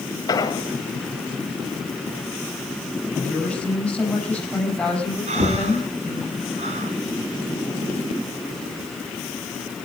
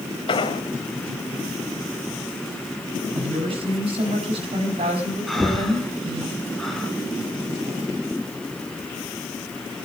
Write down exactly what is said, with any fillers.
Have you ever seen so much as twenty thousand before then?